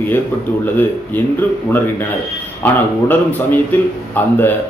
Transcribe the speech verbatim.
ஏற்பட்டு உள்ளது என்று உணர்கின்றனர். ஆனால் உணரும் சமயத்தில் அந்த